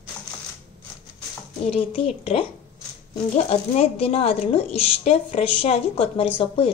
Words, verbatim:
ಈ ರೀತಿ ಇಟ್ಟರೆ ನಿಮಗೆ ಹದಿನೈದು ದಿನ ಆದ್ರೂ ಇಷ್ಟೇ ಫ್ರೆಶ್ ಆಗಿ ಕೊತ್ತಂಬರಿ ಸೊಪ್ಪು